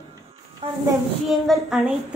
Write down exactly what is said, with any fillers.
அந்த விஷயங்கள் அனைத்தும்